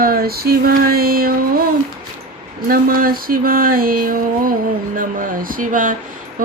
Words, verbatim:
शिवाय ओम नमः शिवाय ओम नमः शिवाय